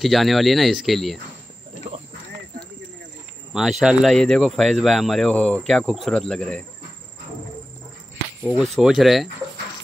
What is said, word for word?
की जाने वाली है ना, इसके लिए। माशाल्लाह ये देखो फैज़ भाई हमारे, हो क्या खूबसूरत लग रहे हैं। वो कुछ सोच रहे हैं।